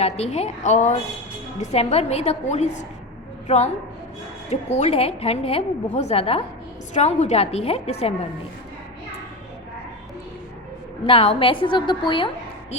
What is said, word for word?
आती है और दिसंबर में द कोल्ड इज स्ट्रॉन्ग, जो कोल्ड है, ठंड है, वो बहुत ज़्यादा स्ट्रॉन्ग हो जाती है दिसंबर में। Now message of the poem,